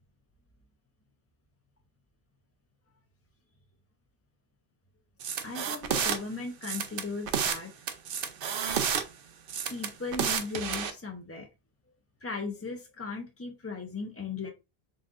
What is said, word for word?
I hope the government considers that people need relief somewhere. Prices can't keep rising endlessly.